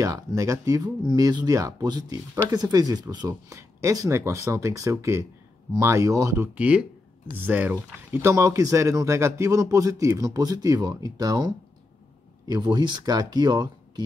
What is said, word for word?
A negativo menos de A positivo. Para que você fez isso, professor? Essa na equação tem que ser o quê? Maior do que zero. Então, maior que zero é no negativo ou no positivo? No positivo, ó. Então, eu vou riscar aqui, ó, que